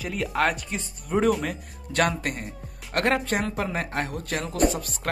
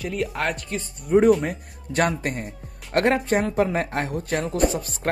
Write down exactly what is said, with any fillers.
चलिए आज की इस वीडियो में जानते हैं। अगर आप चैनल पर नए आए हो, चैनल को सब्सक्राइब